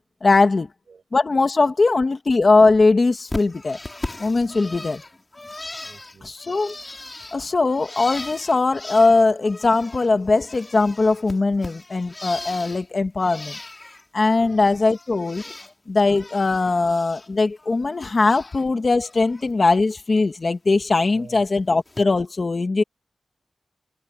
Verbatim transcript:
Rarely, but most of the only t- uh, ladies will be there, women will be there. So uh, so all this are uh, example a best example of women em- and uh, uh, like empowerment. And as I told, like uh, like women have proved their strength in various fields, like they shines as a doctor also, engineer,